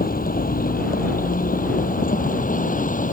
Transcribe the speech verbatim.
(no speech)